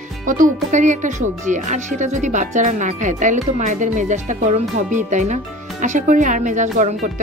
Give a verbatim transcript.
কত উপকারী একটা সবজি, আর সেটা যদি বাচ্চারা না খায় তাহলে তো মায়েদের মেজাজটা গরম হবেই, তাই না? আশা করি আর মেজাজ গরম করতে